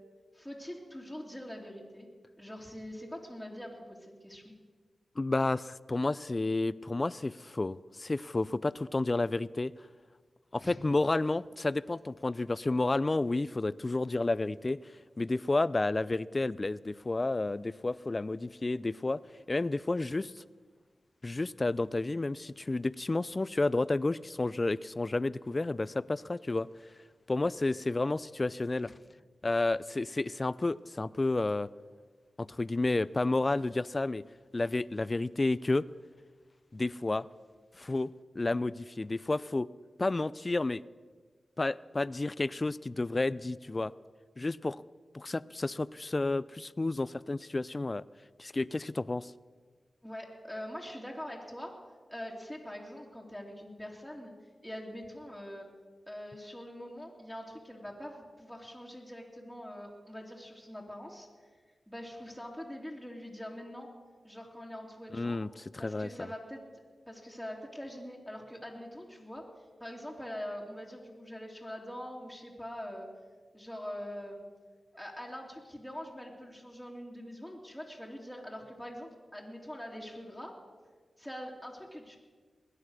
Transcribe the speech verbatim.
Faut-il toujours dire la vérité? Genre, c'est c'est quoi ton avis à propos de cette question? Bah, c- pour moi, c'est, pour moi, c'est faux. C'est faux. Faut pas tout le temps dire la vérité. En fait, moralement, ça dépend de ton point de vue. Parce que moralement, oui, il faudrait toujours dire la vérité. Mais des fois, bah, la vérité, elle blesse. Des fois, euh, des fois, faut la modifier. Des fois, et même des fois, juste, juste euh, dans ta vie, même si tu, des petits mensonges, tu vois, à droite à gauche qui sont, ja- qui sont jamais découverts, et ben, ça passera, tu vois. Pour moi, c'est, c'est vraiment situationnel. Euh, c'est, c'est, c'est un peu, c'est un peu, euh, entre guillemets, pas moral de dire ça, mais la, vé- la vérité est que, des fois, faut la modifier. Des fois, faut pas mentir, mais pas, pas dire quelque chose qui devrait être dit, tu vois. Juste pour, pour que ça, ça soit plus, euh, plus smooth dans certaines situations. euh. Qu'est-ce que, qu'est-ce que t'en penses? Ouais, euh, moi je suis d'accord avec toi. Euh, tu sais, par exemple, quand tu es avec une personne et admettons, euh, euh, sur le moment, il y a un truc qu'elle va pas pouvoir changer directement, euh, on va dire, sur son apparence, bah je trouve ça un peu débile de lui dire maintenant, genre quand elle est entourée de gens, Hmm, c'est très parce que vrai, ça ça. va peut-être parce que ça va peut-être la gêner. Alors que, admettons, tu vois, par exemple, elle a, on va dire du rouge à lèvres sur la dent, ou je sais pas, euh, genre. euh, elle a un truc qui dérange, mais elle peut le changer en une demi-seconde, tu vois, tu vas lui dire. Alors que par exemple, admettons, elle a les cheveux gras, c'est un, un truc que tu